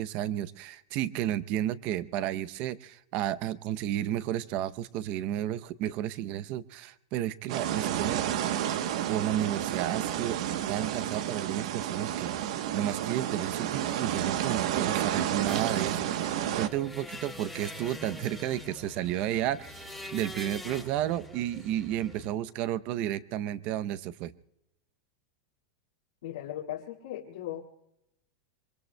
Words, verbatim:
Años. Sí, que lo entiendo que para irse a, a conseguir mejores trabajos, conseguir mejores, mejores ingresos, pero es que la, la escuela o la universidad ha sido tan cansada para algunas personas que nomás quieren tener su título y ya no quieren quieren saber nada de eso. Cuéntame un poquito por qué estuvo tan cerca de que se salió de allá del primer posgrado y, y, y empezó a buscar otro directamente a donde se fue. Mira, lo que pasa es que yo